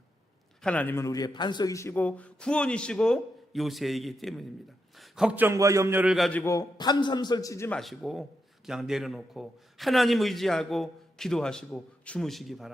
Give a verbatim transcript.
하나님은 우리의 반석이시고 구원이시고 요새이기 때문입니다. 걱정과 염려를 가지고 밤삼설치지 마시고 그냥 내려놓고 하나님 의지하고 기도하시고 주무시기 바랍니다.